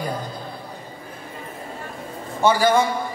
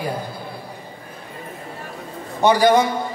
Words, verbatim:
और जब हम